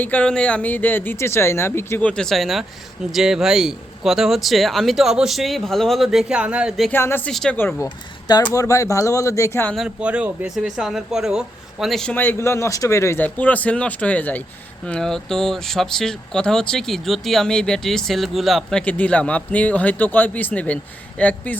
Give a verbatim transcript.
এই কারণে আমি দিতে চাই না, বিক্রি করতে চাই না। যে ভাই কথা হচ্ছে আমি তো অবশ্যই ভালো ভালো দেখে আনা দেখে আনার চেষ্টা করব। তারপর ভাই ভালো ভালো দেখে আনার পরেও বেছে বেছে আনার পরেও অনেক সময় এগুলো নষ্ট বের হয়ে যায়, পুরো সেল নষ্ট হয়ে যায়। তো সবশেষ কথা হচ্ছে কি, যদি আমি এই ব্যাটারির সেলগুলো আপনাকে দিলাম, আপনি হয়তো কয় পিস নেবেন, এক পিস